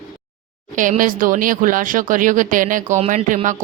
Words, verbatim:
M S ધોનીએ ખુલાસો કર્યો કે તેને કોમેન્ટ્રીમાં